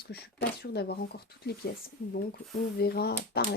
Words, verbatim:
que je suis pas sûre d'avoir encore toutes les pièces. Donc on verra par la